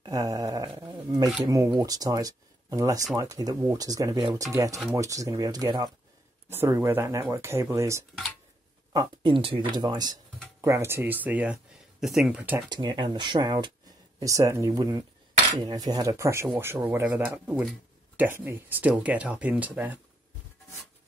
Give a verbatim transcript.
uh, make it more watertight and less likely that water is going to be able to get, or moisture is going to be able to get up through where that network cable is, up into the device. Gravity is the, uh, the thing protecting it, and the shroud. It certainly wouldn't, you know, if you had a pressure washer or whatever, that would definitely still get up into there.